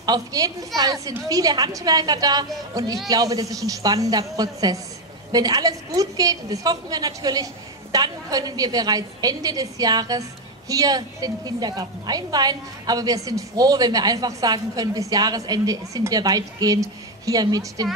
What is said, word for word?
Auf jeden Fall sind viele Handwerker da und ich glaube, das ist ein spannender Prozess. Wenn alles gut geht, und das hoffen wir natürlich, dann können wir bereits Ende des Jahres hier den Kindergarten einweihen. Aber wir sind froh, wenn wir einfach sagen können, bis Jahresende sind wir weitgehend hier mit den